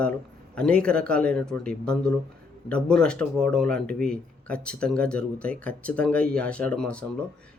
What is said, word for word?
అనేక రకాలైనటువంటి ఇబ్బందులు, డబ్బు నష్టపోవడం లాంటివి ఖచ్చితంగా జరుగుతాయి. ఖచ్చితంగా ఈ ఆషాఢ మాసంలో